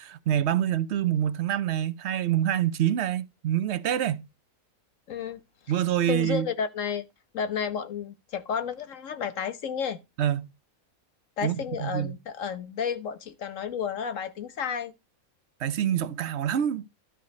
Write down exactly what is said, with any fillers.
ngày ba mươi tháng tư, mùng một tháng năm này, hay mùng hai tháng chín này, những ngày Tết này. Ừ. Vừa Tùng rồi. Dương thì đợt này đợt này bọn trẻ con nó cứ hay hát bài tái sinh ấy. ờ Tái đúng sinh ở rồi. ở đây bọn chị toàn nói đùa nó là bài tính sai. Tái sinh giọng cào lắm.